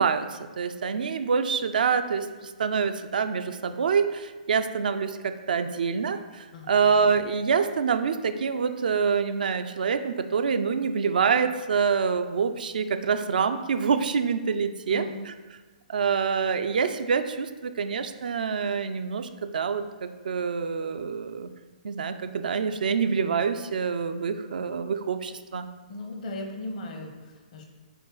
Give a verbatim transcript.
То есть они больше, да, то есть становятся, да, между собой, я становлюсь как-то отдельно, Ага. э, и я становлюсь таким вот, э, не знаю, человеком, который, ну, не вливается в общие как раз рамки, в общий менталитет. Мгм. Э, и я себя чувствую, конечно, немножко, да, вот как, э, не знаю, как, да, и что я не вливаюсь, э, в их, э, в их общество. Ну да, я понимаю, ш